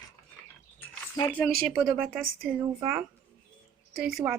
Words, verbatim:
Bardzo mi się podoba ta stylowa. To jest ładne.